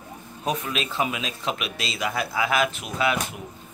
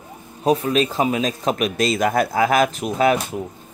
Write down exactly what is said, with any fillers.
Hopefully they come in the next couple of days. I had I had to, had to.